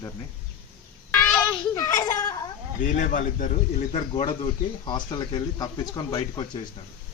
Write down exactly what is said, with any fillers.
ఇద్దరిని వీలే వాళ్ళిద్దరు వీళ్ళిద్దరు గోడ దూకి హాస్టల్కి వెళ్ళి తప్పించుకొని బయటకు వచ్చేసినారు.